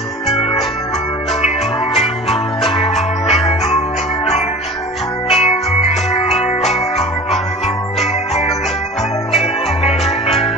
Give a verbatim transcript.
(no speech)